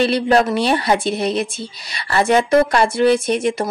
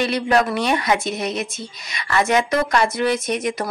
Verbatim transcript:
Daily blog নিয়ে হাজির হয়ে গেছি। আজ এত কাজ রয়েছে যে